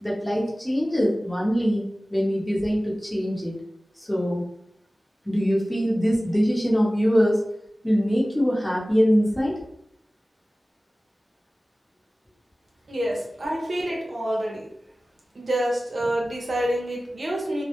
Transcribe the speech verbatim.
that life changes only when we decide to change it. So, do you feel this decision of yours will make you happier inside? Yes, I feel it already. Just uh, deciding it gives me